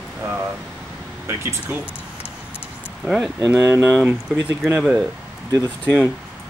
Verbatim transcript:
uh, but it keeps it cool. All right, and then um, what do you think you're gonna have a do this tune?